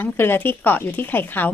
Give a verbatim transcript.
เครือที่เกาะอยู่ที่ไข่ขาว